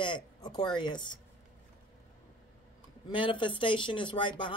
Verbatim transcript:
Aquarius. Manifestation is right behind.